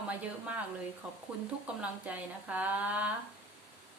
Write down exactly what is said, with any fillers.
มาเยอะมากเลยขอบคุณทุกกำลังใจนะคะ